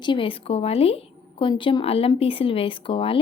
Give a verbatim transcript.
వేసుకోవాలి, కొంచెం అల్లం పీసులు వేసుకోవాలి.